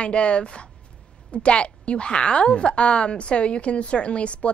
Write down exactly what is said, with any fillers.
kind of debt you have. Yeah. Um, so you can certainly split